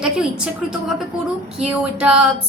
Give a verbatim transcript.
এটা কেউ ইচ্ছাকৃতভাবে করুক, কেউ এটা